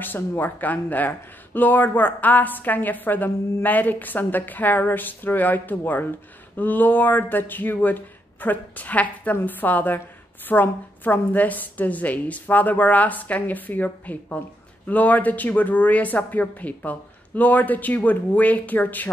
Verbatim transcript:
nursing work on there. Lord, we're asking you for the medics and the carers throughout the world. Lord, that you would protect them, Father, from, from this disease. Father, we're asking you for your people. Lord, that you would raise up your people. Lord, that you would wake your church.